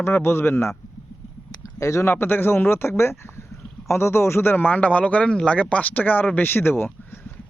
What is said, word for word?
আপনারা বুঝবেন না। এই জন্য আপনাদের কাছে অনুরোধ থাকবে অন্তত ওষুধের মানটা ভালো করেন, লাগে পাঁচ টাকা আরও বেশি দেবো,